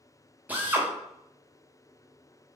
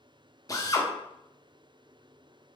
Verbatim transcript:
(no speech)